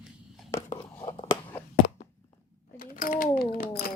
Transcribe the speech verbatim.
그리고